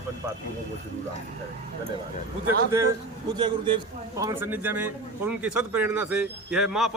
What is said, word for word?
पात्रों को वो जरूर आगे करें। धन्यवाद। पूज्य गुरुदेव पूज्य गुरुदेव पावन सानिध्य में और उनकी सद प्रेरणा से यह माँ